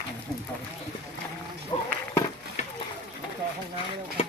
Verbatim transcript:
ห้องน้ำไม่ต้อง